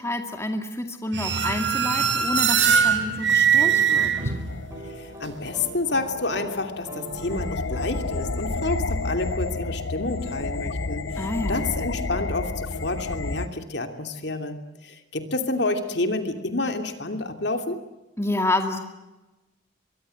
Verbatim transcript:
Zeit, so eine Gefühlsrunde auch einzuleiten, ohne dass es dann so gestellt wirkt? Am besten sagst du einfach, dass das Thema nicht leicht ist und fragst, ob alle kurz ihre Stimmung teilen möchten. Ah ja. Das entspannt oft sofort schon merklich die Atmosphäre. Gibt es denn bei euch Themen, die immer entspannt ablaufen? Ja, also